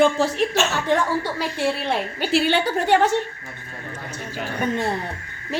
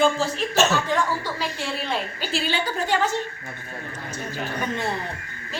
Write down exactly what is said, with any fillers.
Logos itu adalah untuk media relay. Media relay itu berarti apa sih? Benar.